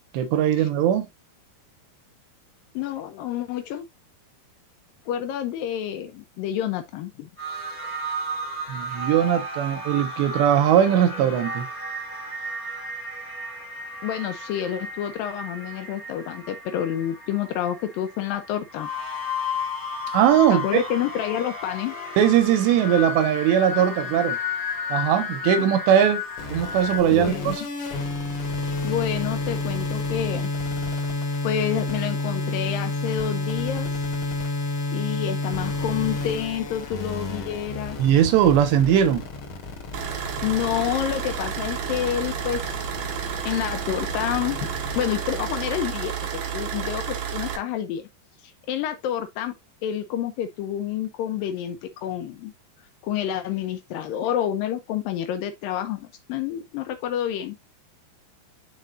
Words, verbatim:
¿Qué hay por ahí de nuevo? No, no mucho. ¿Recuerdas de, de Jonathan? Jonathan, el que trabajaba en el restaurante. Bueno, sí, él estuvo trabajando en el restaurante, pero el último trabajo que tuvo fue en la torta. Ah, ¿Te ok. acuerdas que nos traía los panes? Sí, sí, sí, sí, el de la panadería de la torta, claro. Ajá. ¿Y qué? ¿Cómo está él? ¿Cómo está eso por allá? Bueno, te cuento que pues me lo encontré hace dos días y está más contento, tú lo vieras. ¿Y eso? ¿Lo ascendieron? No, lo que pasa es que él pues en la torta, bueno, y te voy a poner al día, porque veo que tú no estás al día. En la torta, él como que tuvo un inconveniente con, con el administrador o uno de los compañeros de trabajo, no, no, no recuerdo bien.